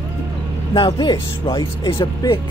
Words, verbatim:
Now this, right, is a bit